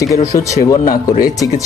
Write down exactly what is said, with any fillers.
প্লাস্টিকের ওষুধ সেবন না করে চিকিৎসা